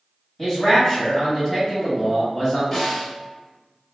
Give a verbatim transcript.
His rapture on detecting the law was unlimited.